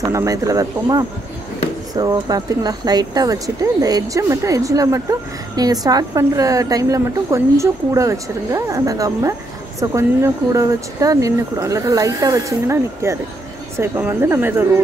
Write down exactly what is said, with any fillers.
So நம்ம இதில் வைப்போமா. So பார்த்தீங்களா, லைட்டாக வச்சுட்டு இந்த எட்ஜை மட்டும் எட்ஜில் மட்டும் நீங்கள் ஸ்டார்ட் பண்ணுற டைமில் மட்டும் கொஞ்சம் கூட வச்சுருங்க அந்த கம்மை. ஸோ கொஞ்சம் கூட வச்சுட்டா நின்றுக்கூடும், இல்லாட்டா லைட்டாக வச்சிங்கன்னா நிற்காது. ஸோ இப்போ வந்து நம்ம இதை ரோல்